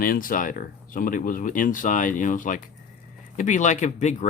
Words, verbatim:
insider. Somebody was inside, you know, it's like, it'd be like if Big